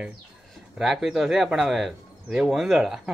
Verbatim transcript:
રાખવી તો છે પણ હવે રહેવું અંધળ.